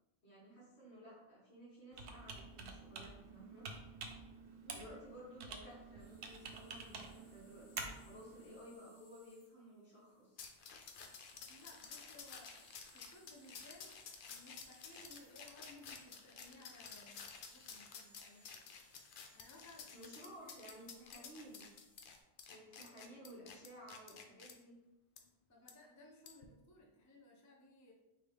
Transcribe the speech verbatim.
يعني حاسه انه لا، في في ناس قاعده فاهمه. دلوقتي برضه الدكاتره دلوقتي خلاص الاي اي بقى هو بيفهم ويشخص. لا بس هو في كل المجال مستحيل ان الاي اي ممكن تستخدميه على يعني مثلا مشروع يعني التحاليل التحاليل والاشعه والحاجات دي. طب ما ده ده مش شغل الدكتور، التحاليل والاشعه دي